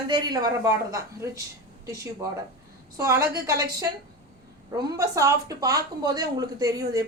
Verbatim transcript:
சந்தேரியில் வர பார்டர் தான், rich tissue border. So அழகு கலெக்ஷன் ரொம்ப சாஃப்ட், பார்க்கும்போதே உங்களுக்கு தெரியும். இதே